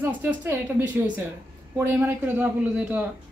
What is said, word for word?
আস্তে আস্তে এটা বেশি হয়েছে, পরে এমআরআই করে ধরা পড়লো যে এটা